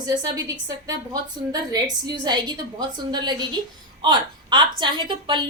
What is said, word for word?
जैसा भी दिख सकता है, बहुत सुंदर रेड स्लीव्स आएगी तो बहुत सुंदर लगेगी। और आप चाहे तो पल्लू